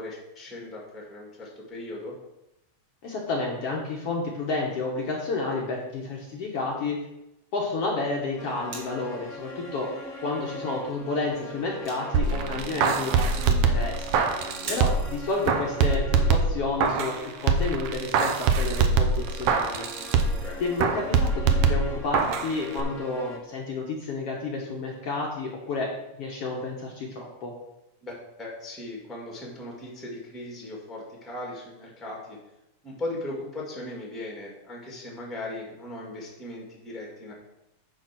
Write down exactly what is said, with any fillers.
scenda per un certo periodo? Esattamente, anche i fondi prudenti e obbligazionari ben diversificati possono avere dei cali di valore, soprattutto quando ci sono turbolenze sui mercati o cambiamenti di tassi di interesse. Però di solito queste situazioni sono più contenute rispetto a quelle dei fondi azionari. Ti è mai capitato di preoccuparti quando senti notizie negative sui mercati oppure riesci a non pensarci troppo? Beh, eh, sì, quando sento notizie di crisi o forti cali sui mercati, un po' di preoccupazione mi viene, anche se magari non ho investimenti diretti